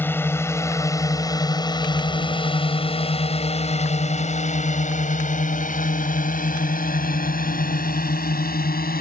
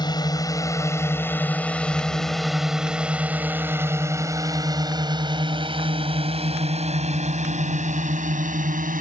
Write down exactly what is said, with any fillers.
(no speech)